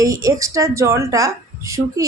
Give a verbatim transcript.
এই এক্সট্রা জলটা শুকিয়ে